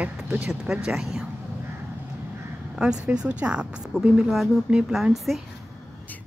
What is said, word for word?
तो छत पर जा ही आऊँ। और फिर सोचा आपको भी मिलवा दूँ अपने प्लांट से।